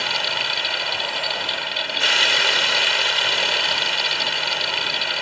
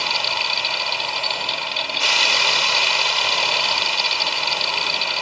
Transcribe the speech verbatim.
(no speech)